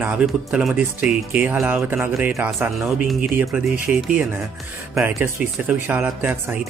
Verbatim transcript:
නාවිපුත්තලම දිස්ත්‍රික්කයේ හලාවත නගරයට ආසන්නව බිංගිරිය ප්‍රදේශයේ තියෙන පැචස් විස්සක විශාලත්වයක් සහිත